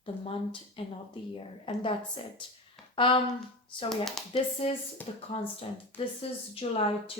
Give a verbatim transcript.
the month and not the year. And that's it. Um, so yeah, this is the constant. This is July to